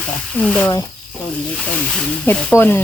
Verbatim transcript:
โดยเห็ดป่น